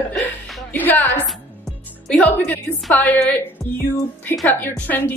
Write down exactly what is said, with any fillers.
You guys, we hope you get inspired, you pick up your trendy